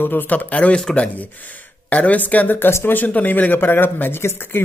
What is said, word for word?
हो तो दोस्तों आप एरोएस को डालिए। एरोएस के अंदर कस्टमाइजेशन तो नहीं मिलेगा, पर अगर आप मैजिक की